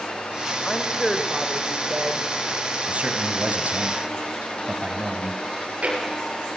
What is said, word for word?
I'm sure, Father, he said. He certainly was a saint, if I know him.